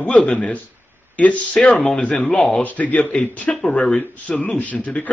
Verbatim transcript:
wilderness its ceremonies and laws to give a temporary solution to the curse.